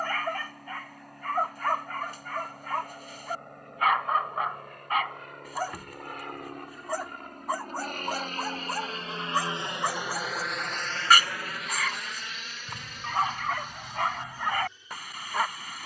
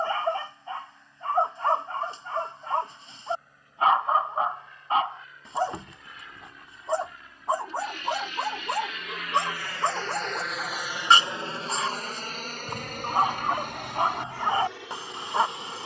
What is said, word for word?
(no speech)